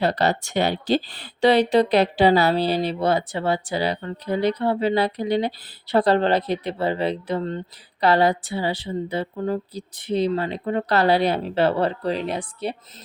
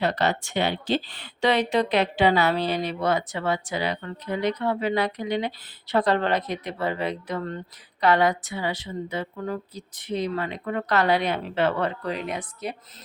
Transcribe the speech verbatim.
ঠকাচ্ছে আর কি। তো এই তো কেকটা নামিয়ে নিব। আচ্ছা বাচ্চারা এখন খেলে খাবে, না খেলে না, সকালবেলা খেতে পারবে একদম কালার ছাড়া সুন্দর, কোনো কিছুই মানে কোনো কালারই আমি ব্যবহার করিনি আজকে।